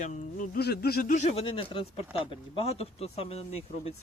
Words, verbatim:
Ну, дуже-дуже-дуже вони не транспортабельні. Багато хто саме на них робить